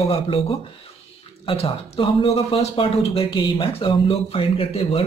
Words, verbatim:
होगा आप लोगों को। अच्छा, तो हम लोगों का फर्स्ट पार्ट हो चुका है के ई मैक्स। अब हम लोग फाइंड करते हैं वर्क